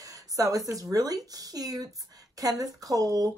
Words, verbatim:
So it's this really cute Kenneth Cole